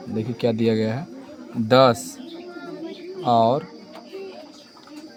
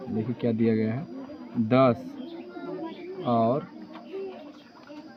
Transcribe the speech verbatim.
देखिए क्या दिया गया है, दस और